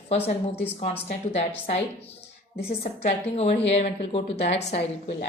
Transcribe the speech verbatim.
First I'll move this constant to that side. This is subtracting over here. When it will go to that side, it will add.